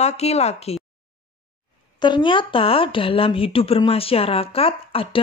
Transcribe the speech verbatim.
laki-laki. Ternyata dalam hidup bermasyarakat ada